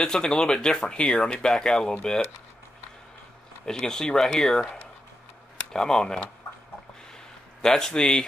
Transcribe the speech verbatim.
Did something a little bit different here. Let me back out a little bit. As you can see right here, come on now. That's the